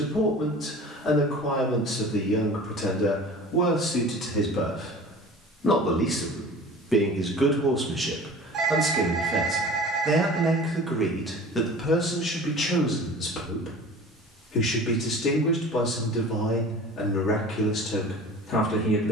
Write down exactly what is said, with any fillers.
deportment and the requirements of the young pretender were suited to his birth, not the least of them being his good horsemanship and skill in fencing. They at length agreed that the person should be chosen as Pope, who should be distinguished by some divine and miraculous token. After he had